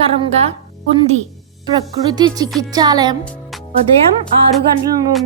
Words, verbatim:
కరంగా ఉంది. ప్రకృతి చికిత్సాలయం ఉదయం ఆరు గంటల నుండి